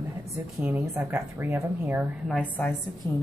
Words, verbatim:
Zucchinis. I've got three of them here, nice size zucchini.